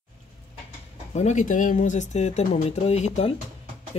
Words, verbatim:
Bueno, aquí tenemos este termómetro digital.